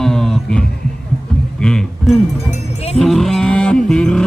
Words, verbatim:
Oke. Oke. Surat